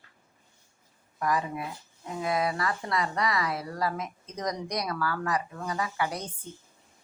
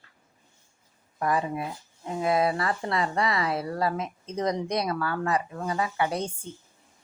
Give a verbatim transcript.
பாருங்கள், எங்கள் நாத்தனார் தான் எல்லாமே. இது வந்து எங்கள் மாமனார், இவங்க தான் கடைசி.